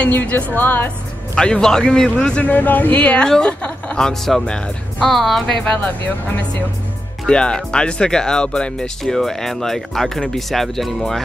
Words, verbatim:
And you just lost. Are you vlogging me losing right now? Yeah. I'm so mad. Aw, babe, I love you. I miss you. Yeah, I just took an L, but I missed you, and like I couldn't be savage anymore.